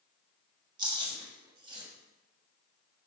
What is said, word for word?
(no speech)